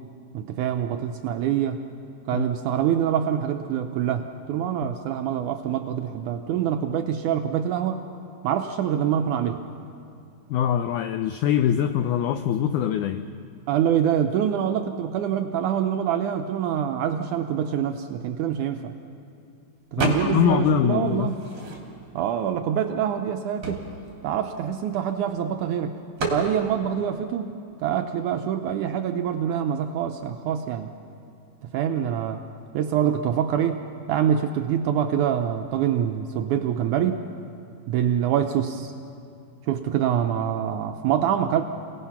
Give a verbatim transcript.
وانت فاهم، وبطاطس مقليه. كانوا مستغربين ان انا بعرف اعمل الحاجات دي كلها. قلت لهم انا الصراحه مره وقفت المطبخ دي بحبها. قلت لهم ده انا كوبايه الشاي ولا كوبايه القهوه ما اعرفش اشرب غير لما انا اكون عاملها. الشاي بالذات ما بطلعوش مظبوط الا بايديا. قال له ايه ده؟ قلت له انا والله كنت بكلم الراجل بتاع القهوه اللي نقبض عليها، قلت له انا عايز اخش اعمل كوبايه شاي بنفسي، لكن كده مش هينفع. انت فاهم؟ والله اه والله كوبايه القهوه دي يا ساتر ما تعرفش، تحس انت محدش يعرف يظبطها غيرك. فهي المطبخ دي وقفته كاكل بقى شرب اي حاجه، دي برده لها مذاق خاص خاص يعني. انت فاهم ان انا لسه برضه كنت بفكر ايه اعمل شفت جديد طبق كده طاجن سبيت وجمبري بالوايت صوص. شفته كده مع في مطعم اكلت